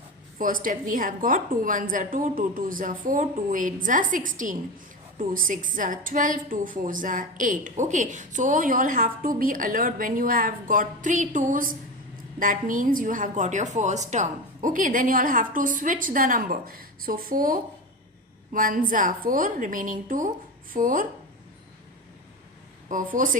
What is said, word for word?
First step we have got two ones are two, two twos are four, two eights are sixteen. two sixes are twelve, two fours are eight. Okay, so you all have to be alert when you have got three twos. That means you have got your first term. Okay, then you all have to switch the number. So four ones are four, remaining two, four, or four six.